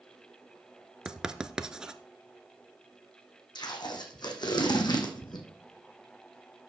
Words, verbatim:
(no speech)